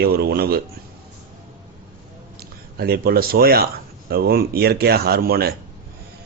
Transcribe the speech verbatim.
ஒரு உணவு. அதே போல் சோயா இயற்கையாக ஹார்மோனை